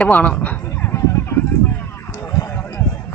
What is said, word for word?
വേണം.